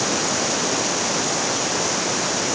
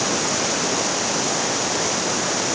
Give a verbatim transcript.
(no speech)